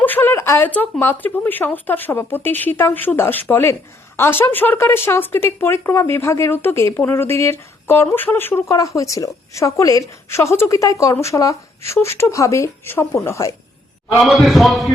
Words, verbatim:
কর্মশালার আয়োজক মাতৃভূমি সংস্থার সভাপতি শীতাংশু দাস বলেন, আসাম সরকারের সাংস্কৃতিক পরিক্রমা বিভাগের উদ্যোগে পনেরো দিনের কর্মশালা শুরু করা হয়েছিল। সকলের সহযোগিতায় কর্মশালা সুষ্ঠুভাবে সম্পন্ন হয়। আমাদের